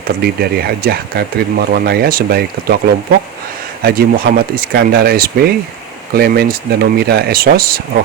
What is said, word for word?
terdiri dari Hajah Katrin Marwanaya sebagai Ketua Kelompok, Haji Muhammad Iskandar S B, Clemens Danomira Esos,